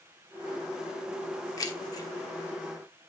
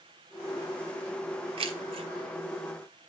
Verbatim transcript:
(no speech)